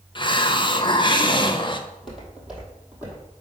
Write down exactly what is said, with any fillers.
(no speech)